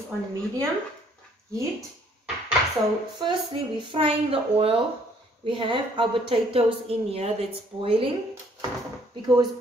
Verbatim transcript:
on medium heat. So firstly, we're frying the oil. We have our potatoes in here that's boiling because